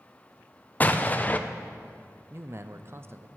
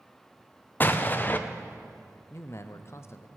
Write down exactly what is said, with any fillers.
New men were constantly